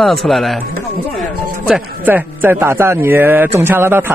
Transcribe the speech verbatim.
啊，出来了，在在在打仗，你中枪了到塔。